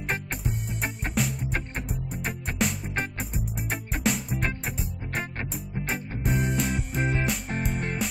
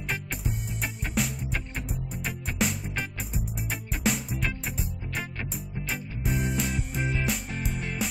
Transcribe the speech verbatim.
(no speech)